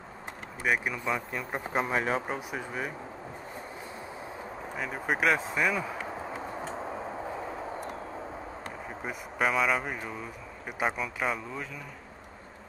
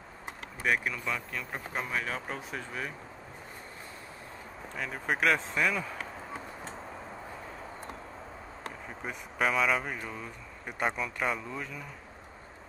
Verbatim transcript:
Virei aqui no banquinho pra ficar melhor, pra vocês verem. Ainda foi crescendo. E ficou esse pé maravilhoso. Porque tá contra a luz, né?